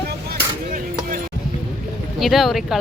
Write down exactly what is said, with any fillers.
ಇದು ಅವ್ರಿಗೆ